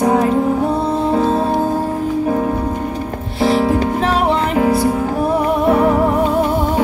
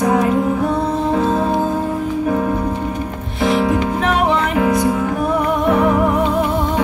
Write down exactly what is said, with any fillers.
all alone, but no one is alone.